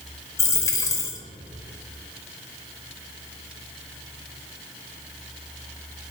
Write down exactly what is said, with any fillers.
(no speech)